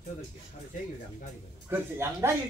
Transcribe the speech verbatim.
저도 하루 종일 양다리거든요. 그렇지, 양다리